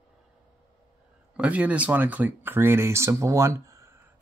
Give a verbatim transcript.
But if you just want to create a simple one,